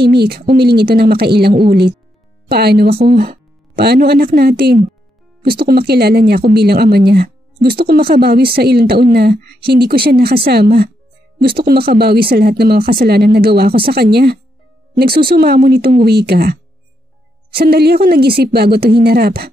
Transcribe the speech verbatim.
Tahimik, umiling ito ng makailang ulit. Paano ako? Paano anak natin? Gusto ko makilala niya ako bilang ama niya. Gusto ko makabawi sa ilang taon na hindi ko siya nakasama. Gusto ko makabawi sa lahat ng mga kasalanan na nagawa ko sa kanya. Nagsusumamo nitong wika. Sandali ako nag-isip bago ito hinarap.